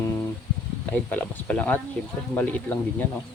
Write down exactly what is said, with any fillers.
kahit palabas pa lang at siyempre maliit lang din yan, no?